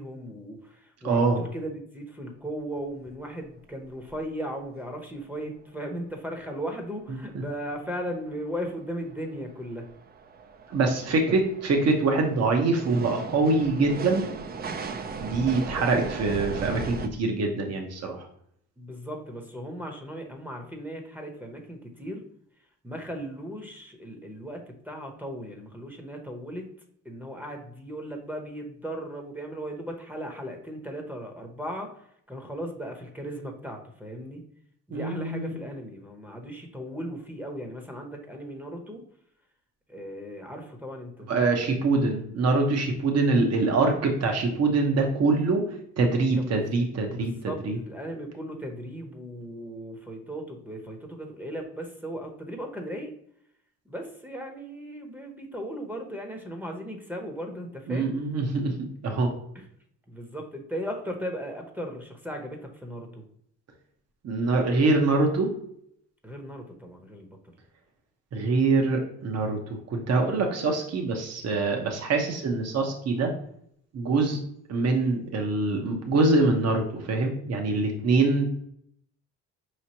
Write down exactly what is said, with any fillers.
و... وعلى طول اه. كده بتزيد في القوة، ومن واحد كان رفيع وما بيعرفش يفايت، فاهم انت، فرخة لوحده بقى فعلا واقف قدام الدنيا كلها. بس فكرة فكرة واحد ضعيف وبقى قوي جدا، دي اتحرقت في في أماكن كتير جدا يعني الصراحة. بالظبط، بس هم عشان هو- هم عارفين ان هي اتحرقت في اماكن كتير، ما خلوش ال... الوقت بتاعها طول، يعني ما خلوش ان هي طولت، ان هو قاعد يقول لك بقى بيتدرب وبيعمل، هو يا دوبك حلقة حلقتين تلاتة أربعة كان خلاص بقى في الكاريزما بتاعته، فاهمني. دي احلى حاجة في مم. الانمي، ما ما قعدوش يطولوا فيه قوي. يعني مثلا عندك انمي ناروتو، آه عارفه طبعا انت. آه، شيبودن، ناروتو شيبودن، ال- الارك بتاع شيبودن ده كله تدريب كان تدريب تدريب بالظبط تدريب. الانمي كله تدريب وفايتات، فايتاته كانت قليله، بس هو التدريب اه كان رايق، بس يعني بي- بيطولوا برضه يعني عشان هم عايزين يكسبوا برضه، انت فاهم. اهو. بالظبط. انت ايه اكتر، طيب اكتر شخصيه عجبتك في ناروتو؟ نا- غير ناروتو. غير ناروتو طبعا، غير البطل. غير ناروتو كنت هقول لك ساسكي، بس آه، بس حاسس ان ساسكي ده جزء من ال... جزء من ناروتو، فاهم يعني الاتنين.